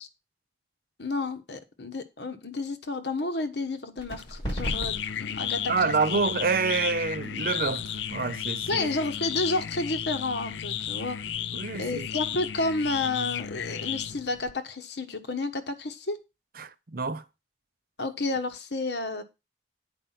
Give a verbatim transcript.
Non, euh, des, euh, des histoires d'amour et des livres de meurtre. Genre euh, Agatha Ah, Christie. l'amour et le meurtre. Ouais, c'est, Ouais, c'est... genre c'est deux genres très différents un peu, tu vois. Oui, Et c'est c'est... un peu comme euh, le style d'Agatha Christie. Tu connais Agatha Christie? Non? Ok, alors c'est euh,